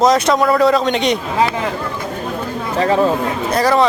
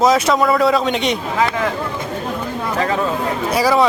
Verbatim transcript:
বয়সটা মোটামুটি ওরকমই নাকি? এগারো এগারো মাস।